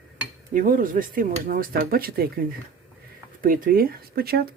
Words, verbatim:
Його розвести можна ось так. Бачите, як він впитує спочатку.